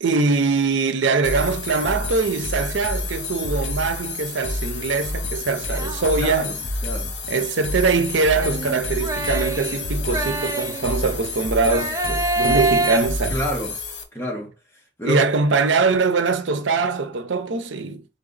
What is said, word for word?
Y le agregamos clamato y salsa, que es jugo Maggi, que es salsa inglesa, que es salsa de soya, claro, etcétera, y queda pues característicamente así picosito como estamos acostumbrados los mexicanos. Claro, claro. Pero... y acompañado de unas buenas tostadas o totopos y